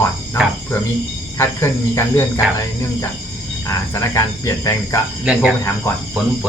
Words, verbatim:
ก่อนเนาะเผื่อมีคาดเคลื่อนมีการเลื่อนการอะไรเนื่องจากสถานการณ์เปลี่ยนแปลงก็โทรไปถามก่อนฝน